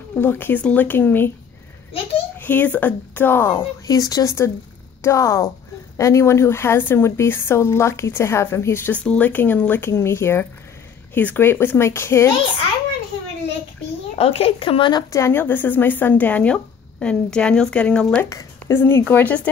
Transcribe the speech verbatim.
Look, he's licking me. Licking? He's a doll. He's just a doll. Anyone who has him would be so lucky to have him. He's just licking and licking me here. He's great with my kids. Hey, I want him to lick me. Okay, come on up, Daniel. This is my son, Daniel. And Daniel's getting a lick. Isn't he gorgeous, Daniel?